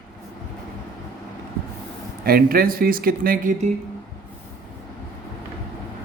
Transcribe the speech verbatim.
Entrance fees कितने की थी?